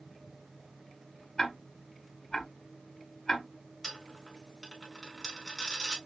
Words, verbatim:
(no speech)